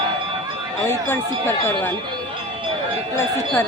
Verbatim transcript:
હવે ઈકણ શિખર કરવાનું એટલે શિખર